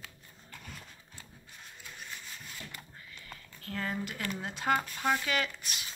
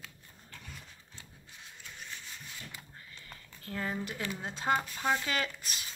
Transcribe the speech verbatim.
And in the top pocket,